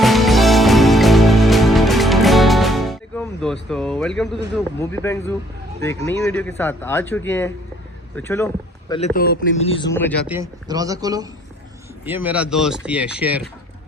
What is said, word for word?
दोस्तों welcome to the movie bank जू। तो एक नई वीडियो के साथ आ चुके हैं। तो चलो पहले तो अपनी मिनी जू में जाते हैं। दरवाज़ा खोलो। ये मेरा दोस्त ये शेर